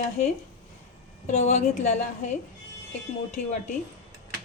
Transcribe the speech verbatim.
आहे रवा घेतलेला आहे एक मोठी वाटी